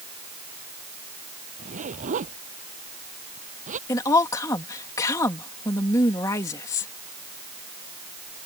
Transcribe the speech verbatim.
And all come, come when the moon rises.